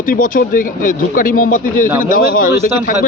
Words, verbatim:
প্রতি বছর যে ধূপকাঠি মোমবাতি যে এখানে দেওয়া হয় ওটা কি থাকবে?